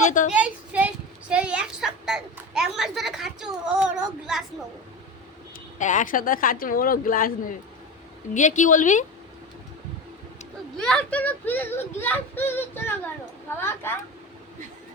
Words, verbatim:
তো সেই এক সপ্তাহ এক মাস ধরে খাচ্ছি ওরও গ্লাস নেবো এক সপ্তাহ খাচ্ছি ওরও গ্লাস নেবে গিয়ে কি বলবি গ্লাস তো ফিরে গ্লাস ফিরে দিচ্ছে না কেন বাবা কা